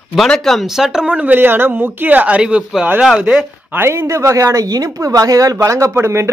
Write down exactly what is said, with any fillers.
வணக்கம். சற்று முன் வெளியான முக்கிய அறிவிப்பு, அதாவது ஐந்து வகையான இனிப்பு வகைகள் வழங்கப்படும் என்று